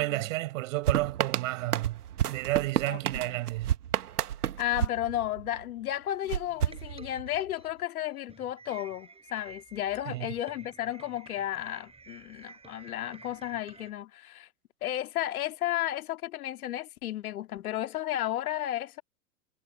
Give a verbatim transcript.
recomendaciones porque yo conozco más de Daddy Yankee en adelante. Ah, pero no, da, ya cuando llegó Wisin y Yandel, yo creo que se desvirtuó todo, ¿sabes? Ya ellos, sí. ellos empezaron como que a, no, a hablar cosas ahí que no. Esa, esa, esos que te mencioné sí me gustan, pero esos de ahora, eso